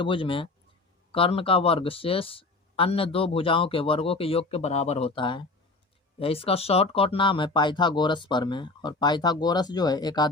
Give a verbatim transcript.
त्रिभुज में कर्ण का वर्ग शेष अन्य दो भुजाओं के वर्गों के योग के बराबर होता है। या इसका शॉर्टकट नाम है पाइथागोरस प्रमेय। और पाइथागोरस जो है एक